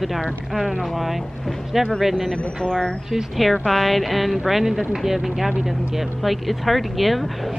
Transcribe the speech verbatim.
the dark. I don't know why. She's never ridden in it before. She was terrified, and Brandon doesn't give and Gabby doesn't give. Like, it's hard to give